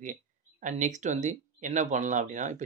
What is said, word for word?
Okay. And next வந்து என்ன பண்ணலாம் அப்படின்னா, இப்போ